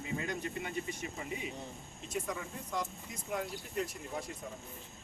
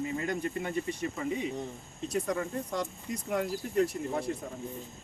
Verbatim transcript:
మీ madam చెప్పిందని చెప్పేసి చెప్పండి, ఇచ్చేస్తారంటే సార్ తీసుకున్నారని చెప్పి తెలిసింది వాషి సార్ అని చెప్పి.